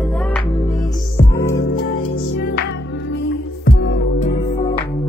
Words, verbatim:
(no speech)